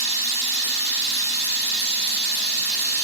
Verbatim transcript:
(no speech)